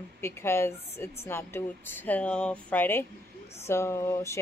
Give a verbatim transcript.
because it's not due till Friday, so she